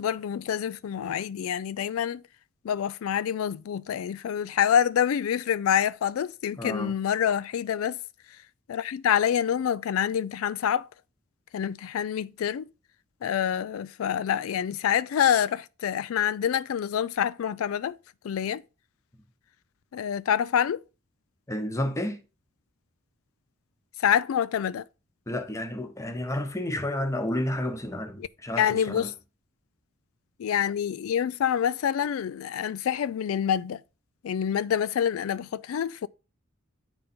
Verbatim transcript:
برضه ملتزم في مواعيدي، يعني دايما ببقى في ميعادي مظبوطة يعني، فالحوار ده مش بيفرق معايا خالص. اه. يمكن مرة وحيدة بس راحت عليا نومة وكان عندي امتحان صعب، كان امتحان ميد ترم. آه فلا يعني ساعتها رحت، احنا عندنا كان نظام ساعات معتمدة في الكلية. آه تعرف عنه؟ النظام ايه؟ ساعات معتمدة. لا يعني يعني عرفيني شويه عنه، او قولي لي حاجه بسيطه عنه، مش عارفه يعني بصراحه. بص، يعني ينفع مثلا انسحب من المادة، يعني المادة مثلا انا باخدها